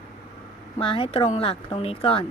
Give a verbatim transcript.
มาให้ตรงหลักตรงนี้ก่อน